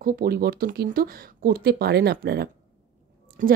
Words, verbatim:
পরিবর্তন কিন্তু করতে পারেন আপনারা।